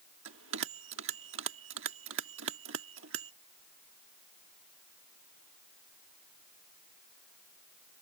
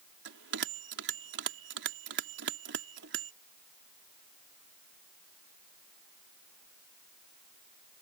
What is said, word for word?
(no speech)